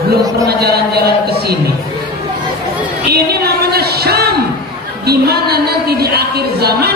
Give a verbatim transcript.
belum pernah jalan-jalan ke sini. Ini namanya Syam, di mana nanti di akhir zaman